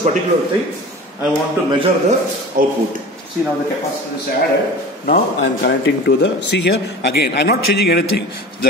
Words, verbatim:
particular thing, I want to measure the output. See, now the capacitor is added. Now I am connecting to the, see here, again, I am not changing anything. The